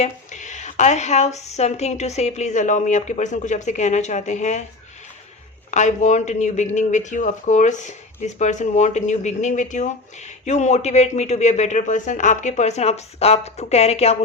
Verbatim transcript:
I have something to से, please allow me, आपके person कुछ आपसे कहना चाहते हैं. I want new beginning with you, of course this person want new beginning with you. You motivate me to be a better person, आपके person आप आपको कह रहे हैं कि आप